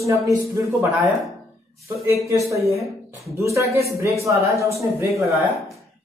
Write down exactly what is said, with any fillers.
उसने अपनी स्पीड को बढ़ाया, तो एक केस तो ये है। दूसरा केस ब्रेक्स वाला है, जब उसने ब्रेक लगाया